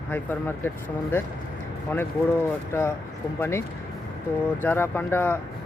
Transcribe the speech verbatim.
Hyper market সম্বন্ধে, অনেক বড় একটা কোম্পানি। তো যারা পান্ডা